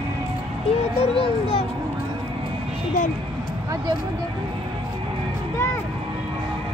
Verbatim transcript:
ये इधर अंदर इधर आ देखो देखो इधर